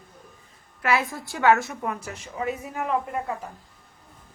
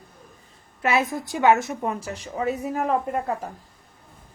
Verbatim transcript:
Price হচ্ছে বারোশো পঞ্চাশ, অরিজিনাল অপেরা কাতান।